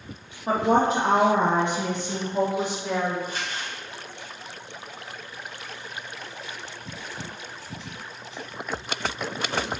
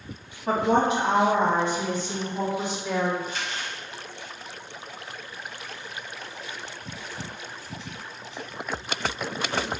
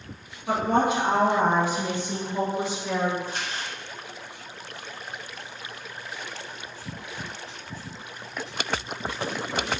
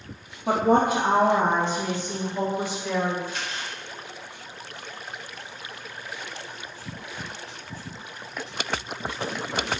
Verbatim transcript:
But what to our eyes may seem hopeless failure,